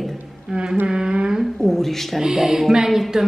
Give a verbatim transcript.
Mhm. Úristen, de jó. Mennyit töm